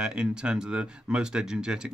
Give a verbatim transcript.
in terms of the most energetic